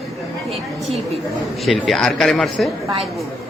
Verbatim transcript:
শিল্পী শিল্পী আর কারে মারছে?